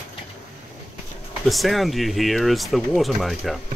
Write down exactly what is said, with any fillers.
The sound you hear is the water maker.